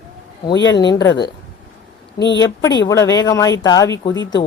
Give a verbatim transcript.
முயல் நின்றது. நீ எப்படி இவ்வளவு வேகமாய் தாவி குதித்து